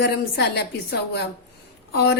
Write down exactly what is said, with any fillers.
गरम मसाला पिसा हुआ और